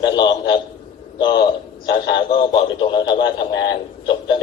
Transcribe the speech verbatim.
แวดล้อมครับก็สาขาก็บอกโดยตรงแล้วครับว่าทำงานจบตั้ง